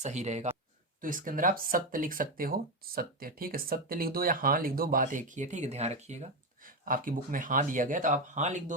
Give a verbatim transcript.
सही रहेगा। तो इसके अंदर आप सत्य लिख सकते हो, सत्य, ठीक है, सत्य लिख दो या हाँ लिख दो, बात एक ही है, ठीक है, ध्यान रखिएगा। आपकी बुक में हाँ दिया गया तो आप हाँ लिख दो।